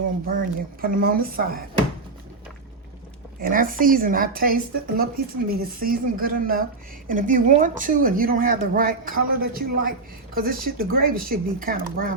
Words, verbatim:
Gonna burn you. Put them on the side. And I season, I tasted a little piece of meat is seasoned good enough. And if you want to, and you don't have the right color that you like, because it should, the gravy should be kind of brown.